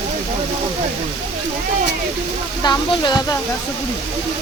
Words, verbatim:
দাম বলবে দাদা? চারশো কুড়ি।